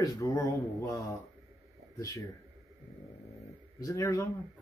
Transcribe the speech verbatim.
Where's Royal uh, this year? Is it in Arizona?